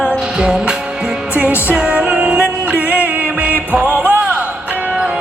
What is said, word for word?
กันที่ฉันนั้นดีไม่พอว่า